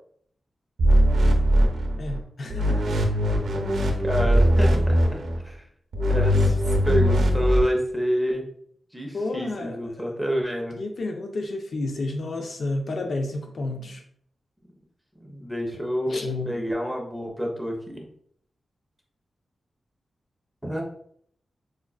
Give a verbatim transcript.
Cara, essas perguntas vai ser difíceis, Porra, eu tô até vendo. que perguntas difíceis. Nossa, parabéns, cinco pontos. Deixa eu pegar uma boa pra tu aqui. Tá?